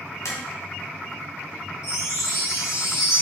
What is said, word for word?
(no speech)